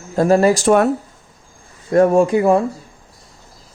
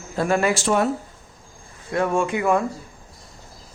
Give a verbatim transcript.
And the next one we are working on